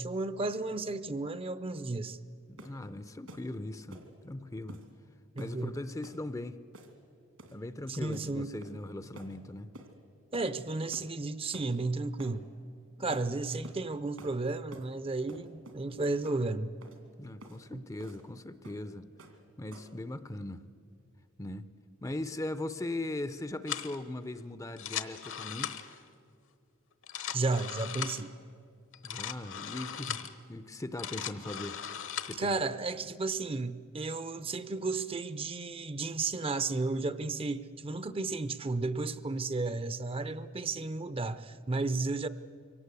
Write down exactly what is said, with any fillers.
Tinha um ano, quase um ano certinho, um ano e alguns dias. Ah, mas tranquilo isso, tranquilo. Mas o importante é que vocês se dão bem. Tá bem tranquilo sim, sim. vocês, né, o relacionamento, né? É, tipo, nesse quesito sim, é bem tranquilo. Cara, às vezes sempre tem alguns problemas, mas aí a gente vai resolvendo. Ah, com certeza, com certeza. Mas bem bacana, né? Mas é, você, você já pensou alguma vez mudar de área totalmente? Já, já pensei. Ah, e o que, o que você tava pensando fazer? Você Cara, pensa? é que tipo assim, eu sempre gostei de, de ensinar, assim, eu já pensei, tipo, eu nunca pensei em, tipo, depois que eu comecei essa área, eu não pensei em mudar, mas eu já